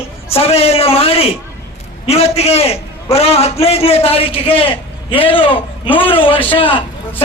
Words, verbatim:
ಸಭೆಯನ್ನ ಮಾಡಿ ಇವತ್ತಿಗೆ ಬರೋ ಹದಿನೈದನೇ ತಾರೀಕಿಗೆ ಏನು ನೂರು ವರ್ಷ